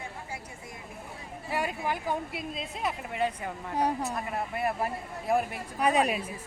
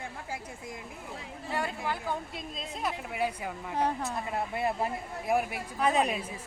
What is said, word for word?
ఎవరికి వాళ్ళు కౌంటింగ్ చేసి అక్కడ పెడేసాం అన్నమాట. అక్కడ ఎవరు బెంచ్ అదేలేండి.